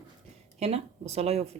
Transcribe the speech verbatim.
هنا بصلايه وفلفل